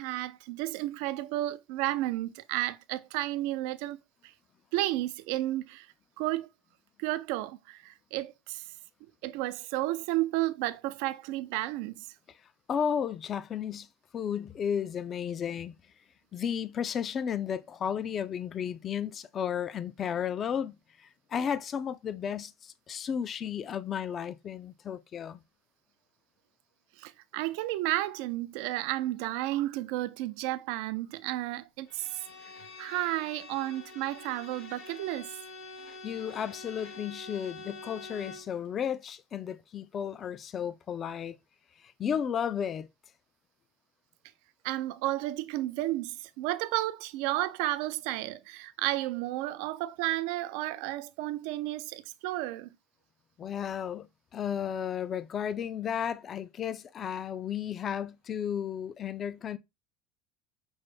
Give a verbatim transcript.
Had this incredible ramen at a tiny little place in Ko- Kyoto. It's it was so simple but perfectly balanced. Oh, Japanese food is amazing. The precision and the quality of ingredients are unparalleled. I had some of the best sushi of my life in Tokyo. I can imagine. uh, I'm dying to go to Japan. Uh, it's high on my travel bucket list. You absolutely should. The culture is so rich and the people are so polite. You'll love it. I'm already convinced. What about your travel style? Are you more of a planner or a spontaneous explorer? Well, uh, regarding that, I guess uh, we have to end our con-